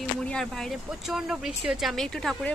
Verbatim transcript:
মুড়ি আর বাইরে প্রচন্ড বৃষ্টি হচ্ছে। আমি একটু ঠাকুরের